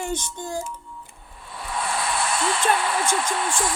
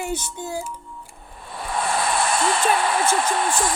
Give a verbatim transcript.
İşte mükemmel çekilmiş.